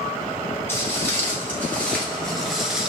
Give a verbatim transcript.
(no speech)